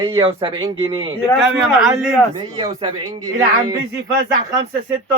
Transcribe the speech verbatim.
مية وسبعين جنيه. بكام يا معلم؟ مية وسبعين جنيه. العنبيزي فزع خمسة ستة